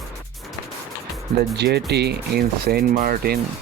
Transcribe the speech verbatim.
The jetty in Saint Martin